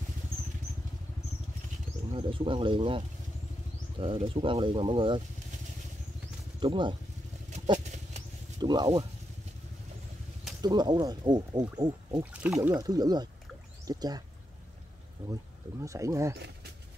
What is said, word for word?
Để xuống ăn liền nha. Trời ơi, để xuống ăn liền mà mọi người ơi. Trúng rồi. Trúng ổ rồi. Trúng ổ rồi. Ồ ồ ồ ồ, thứ dữ rồi, thứ dữ rồi. Chết cha. Rồi, đừng nó xảy nha.